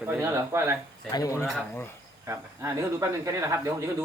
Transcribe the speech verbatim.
ก็เนื้อเหรอก็อะไรอันนี้ผมถามครับอ่าเดี๋ยวดูแป๊บนึงแค่นี้แหละครับเดี๋ยวผมจะดู